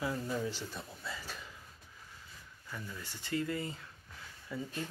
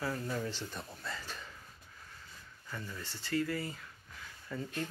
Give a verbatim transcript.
And there is a double bed. And there is a T V. And even